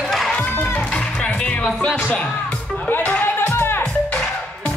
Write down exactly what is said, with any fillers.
Корнеева Саша.